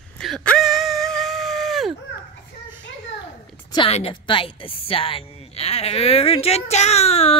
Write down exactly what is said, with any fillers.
Ah! It's time to fight the sun. Down.